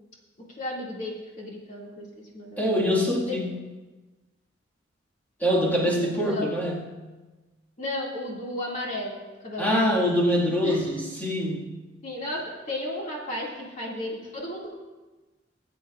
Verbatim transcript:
O que o amigo dele fica gritando, que eu esqueci o nome É o agora. De- Yosuke. É o do cabeça de porco, não Não, é? não, o do amarelo, cabelo Ah, amarelo. o do medroso, sim. Sim, nossa, tem um rapaz que faz ele, todo mundo